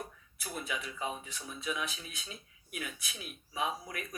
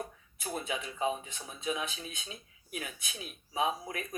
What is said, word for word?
죽은 자들 가운데서 먼저 나신 이시니 이는 친히 만물의